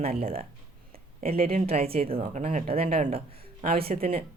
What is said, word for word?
നല്ലതാണ്. എല്ലാവരും ട്രൈ ചെയ്ത് നോക്കണം കേട്ടോ. അതെന്താ കണ്ടോ, ആവശ്യത്തിന്